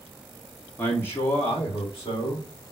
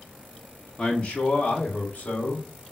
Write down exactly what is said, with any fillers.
I'm sure I hope so.